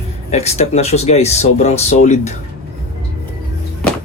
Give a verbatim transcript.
X-step na shoes guys, sobrang solid.